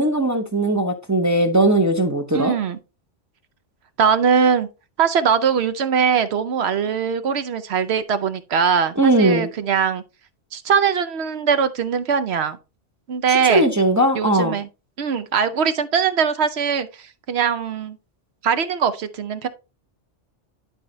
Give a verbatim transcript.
듣는 것만 듣는 것 같은데 너는 요즘 뭐 들어? 음, 나는, 사실 나도 요즘에 너무 알고리즘이 잘 돼 있다 보니까 사실 응. 그냥 추천해주는 대로 듣는 편이야. 추천해 근데 준 거? 어. 요즘에, 음, 알고리즘 뜨는 대로 사실 그냥 가리는 거 없이 듣는 편.